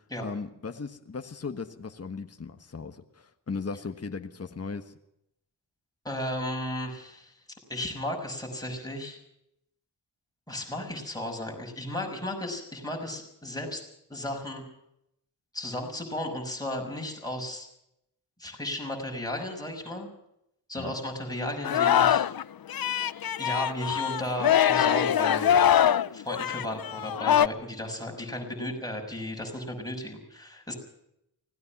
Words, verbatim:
Ja. Ähm, was ist, was ist so das, was du am liebsten machst zu Hause? Wenn du sagst, okay, da gibt's was Neues. Ähm, ich mag es tatsächlich. Was mag ich zu Hause eigentlich? Ich mag, ich mag es, ich mag es selbst Sachen zusammenzubauen und zwar nicht aus frischen Materialien, sag ich mal, sondern aus Materialien, die ja mir hier und da also von Freunden, Verwandten oder bei Leuten, die das halt, die keine benöt äh, die das nicht mehr benötigen. Es